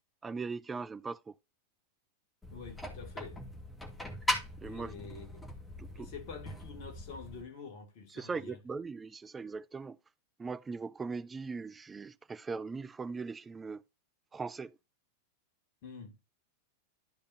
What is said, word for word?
américain, j'aime pas trop. Oui, tout à fait. Et moi, et... Tout, tout... c'est pas du tout notre sens de l'humour en plus. C'est ça, exact... bah oui, oui, c'est ça exactement. Moi, niveau comédie, je, je préfère mille fois mieux les films français. Hmm.